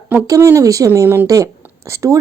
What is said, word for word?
ముఖ్యమైన విషయం ఏమంటే స్టూడెంట్